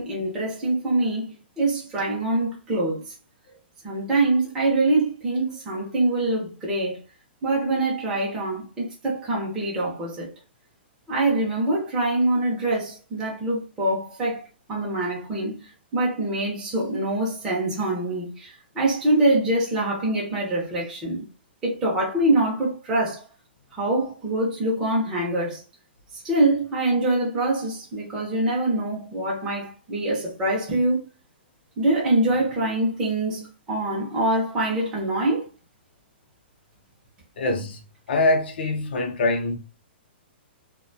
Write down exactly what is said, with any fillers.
interesting for me is trying on clothes. Sometimes I really think something will look great, but when I try it on, it's the complete opposite. I remember trying on a dress that looked perfect on the mannequin but made so no sense on me. I stood there just laughing at my reflection. It taught me not to trust how clothes look on hangers. Still, I enjoy the process because you never know what might be a surprise to you. Do you enjoy trying things on or find it annoying? Yes, I actually find trying